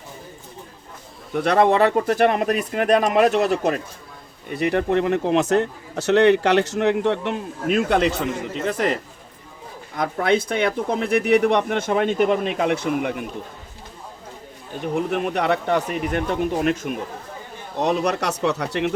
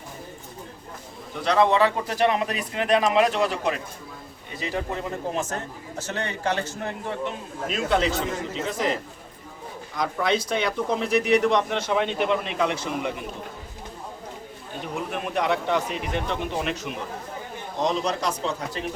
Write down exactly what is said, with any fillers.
তো যারা অর্ডার করতে চান আমাদের স্ক্রিনে দেওয়া নাম্বারে যোগাযোগ করেন। এই যে এটার পরিমাণে কম আছে, আসলে এই কালেকশনটা কিন্তু একদম নিউ কালেকশন, ঠিক আছে। আর প্রাইসটা এত কমে যে দিয়ে দেবো আপনারা সবাই নিতে পারবেন এই কালেকশনগুলো। কিন্তু এই যে হলুদের মধ্যে আর একটা আছে, এই ডিজাইনটা কিন্তু অনেক সুন্দর, অল ওভার কাজ করা থাকছে কিন্তু।